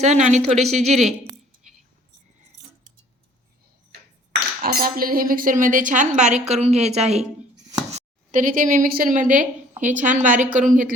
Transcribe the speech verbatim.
लसूण आणि थोडेसे जिरे. आता आपल्याला हे मिक्सरमध्ये छान बारीक करून घ्यायचं आहे. तर इथे मी मिक्सरमध्ये हे छान बारीक करून घेतले.